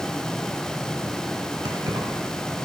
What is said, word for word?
(no speech)